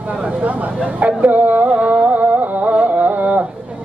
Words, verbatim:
الله